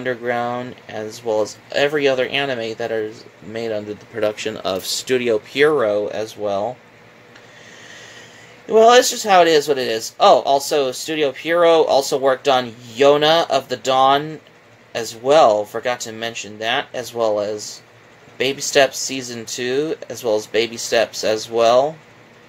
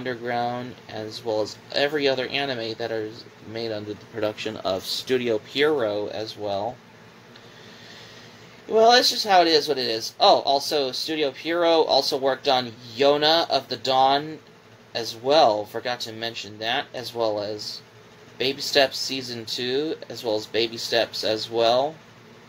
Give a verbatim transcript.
Underground, as well as every other anime that is made under the production of Studio Pierrot as well. Well, it's just how it is what it is. Oh, also, Studio Pierrot also worked on Yona of the Dawn as well. Forgot to mention that, as well as Baby Steps Season two, as well as Baby Steps as well.